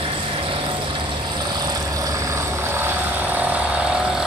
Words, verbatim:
(no speech)